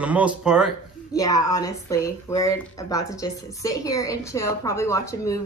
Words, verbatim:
For the most part. Yeah, honestly, we're about to just sit here and chill, probably watch a movie.